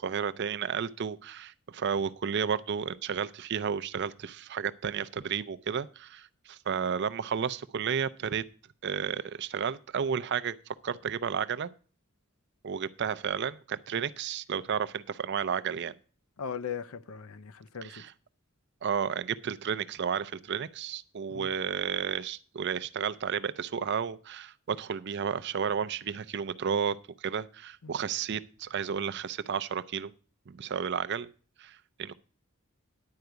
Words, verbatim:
القاهرة تاني نقلت و... ف... والكلية برضو اتشغلت فيها واشتغلت في حاجات تانية في تدريب وكده. فلما خلصت كلية ابتديت آه، اشتغلت. أول حاجة فكرت أجيبها العجلة، وجبتها فعلا. كانت ترينكس، لو تعرف انت في أنواع العجل يعني. اه ليا خبرة يعني خلفية بسيطة. اه جبت الترينكس، لو عارف الترينكس، و... مم. واشتغلت عليه، بقيت اسوقها و... وادخل بيها بقى في شوارع وامشي بيها كيلومترات وكده. وخسيت، عايز اقول لك خسيت عشرة كيلو بسبب العجل، لانه